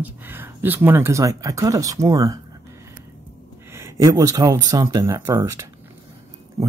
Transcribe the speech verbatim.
I'm just wondering, because I, I could have swore it was called something at first.